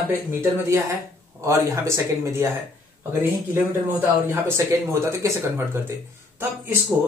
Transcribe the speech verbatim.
यहाँ पे मीटर में दिया है और यहाँ पे सेकंड में दिया है। अगर यही किलोमीटर में होता और यहाँ पे सेकंड में होता तो कैसे कन्वर्ट करते? तो अब इसको